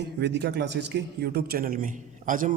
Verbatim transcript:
वेदिका classes के YouTube channel में। आज हम